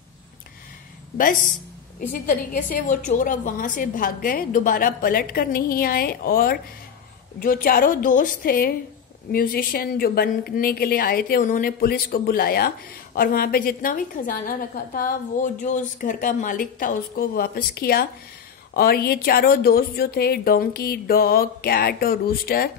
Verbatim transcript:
बस इसी तरीके से वो चोर अब वहां से भाग गए, दोबारा पलट कर नहीं आए। और जो चारों दोस्त थे म्यूजिशियन जो बनने के लिए आए थे, उन्होंने पुलिस को बुलाया और वहां पे जितना भी खजाना रखा था वो जो उस घर का मालिक था उसको वापस किया। और ये चारों दोस्त जो थे, डोंकी, डॉग, कैट और रूस्टर,